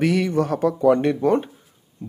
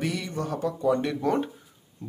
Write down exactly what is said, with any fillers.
भी वहाँ पर कोऑर्डिनेट बॉन्ड